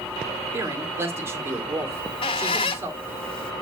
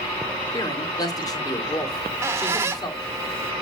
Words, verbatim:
fearing lest it should be a wolf. See for yourself.